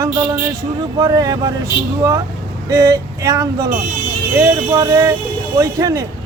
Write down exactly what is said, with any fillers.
আন্দোলনের শুরু পরে এবারে শুরু এই আন্দোলন, এরপরে ওইখানে